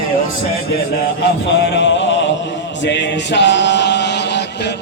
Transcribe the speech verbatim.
أسد الأفراد زي